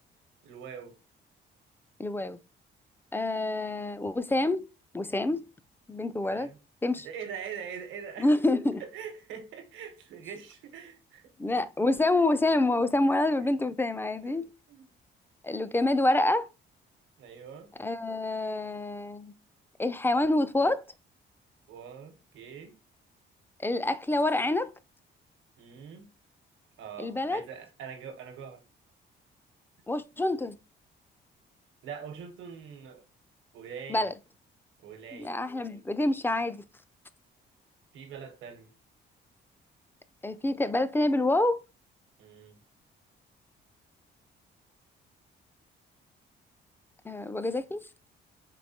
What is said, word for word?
الواو. الواو. آه وسام. وسام بنت وولد تمشي. ايه ده ايه ده ايه ده ايه ده غش. لا وسام ووسام، وسام ولد والبنت وسام عادي. الجماد ورقة. ايوه. آه الحيوان وطواط. اوكي. الأكلة ورق عنب. امم اه البلد عايز أ- انا جو انا جوع. واشنطن. لا واشنطن ولاية. بلد. ولاية. لا احنا بتمشي عادي. في بلد تاني. آه، في ت- بلد تانية بالواو. امم آه، وجزاكي.